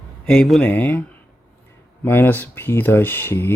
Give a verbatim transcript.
에이분의 마이너스 b 다시